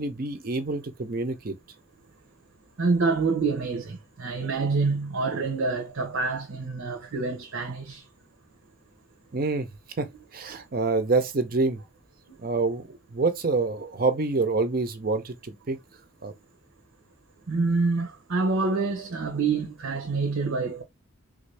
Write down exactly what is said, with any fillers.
be able to communicate. And that would be amazing. Uh, imagine ordering a tapas in uh, fluent Spanish. Mm. uh, that's the dream. Uh, what's a hobby you're always wanted to pick up? Mm, I've always uh, been fascinated by